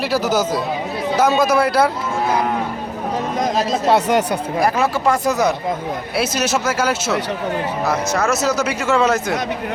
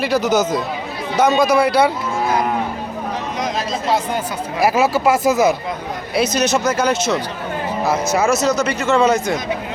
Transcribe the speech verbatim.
Litre দুধ আছে। দাম কত ভাই এটার? এক লক্ষ পাঁচ হাজার। এই ছিল সপ্তাহে কালেকশন। আচ্ছা, আরো ছিল তো বিক্রি করে ফেলাইছেন?